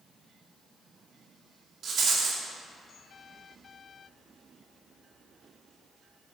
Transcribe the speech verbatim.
(no speech)